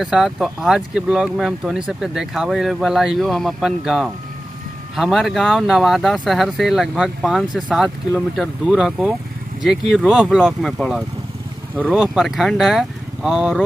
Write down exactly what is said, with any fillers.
साथ तो आज के ब्लॉग में हम तोनी सबके देखावे वाला ही हो हम अपन गांव। हमार गांव नवादा शहर से लगभग पाँच से सात किलोमीटर दूर हको, जे कि रोह ब्लॉक में पड़ा हो। रोह प्रखंड है और